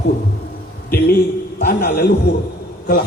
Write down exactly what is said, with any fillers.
demi tanah leluhur